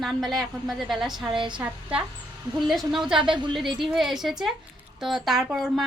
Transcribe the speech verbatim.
স্নান বেলা এখন বাজে বেলা সাড়ে সাতটা। গুল্লে শোনাও যাবে, গুল্লে রেডি হয়ে এসেছে। তো তারপর ওর মা